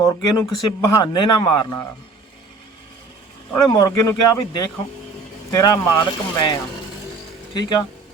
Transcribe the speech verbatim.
ਮੁਰਗੇ ਨੂੰ ਕਿਸੇ ਬਹਾਨੇ ਨਾ ਮਾਰਨਾ। ਉਹਨੇ ਮੁਰਗੇ ਨੂੰ ਕਿਹਾ ਵੀ ਦੇਖ ਤੇਰਾ ਮਾਲਕ ਮੈਂ ਆ, ਠੀਕ ਆ,